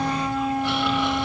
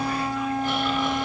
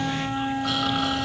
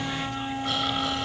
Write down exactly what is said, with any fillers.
(no speech)